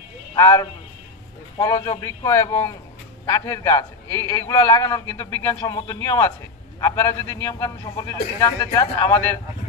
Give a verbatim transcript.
আর ফলজ বৃক্ষ এবং কাঠের গাছ এই এইগুলা লাগানোর কিন্তু বিজ্ঞানসম্মত নিয়ম আছে। আপনারা যদি নিয়ম কানুন সম্পর্কে যদি জানতে চান আমাদের